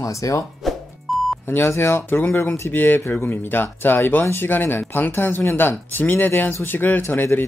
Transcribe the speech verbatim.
안녕하세요. 안녕하세요. 별곰별곰티비의 별곰입니다. 자, 이번 시간에는 방탄소년단 지민에 대한 소식을 전해드리도록